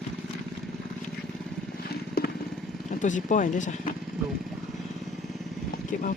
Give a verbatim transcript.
ตัวสิปล่อยได้ใช่ดูเก็บเอา